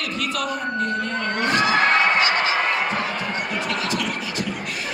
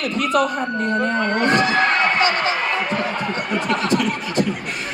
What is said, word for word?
พี่โจฮันเดียเนี่ย